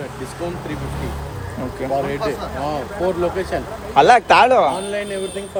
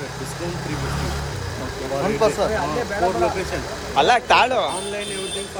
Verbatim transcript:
Discount three fifty. Okay. One person. Uh, four location. Allah talo. Online everything.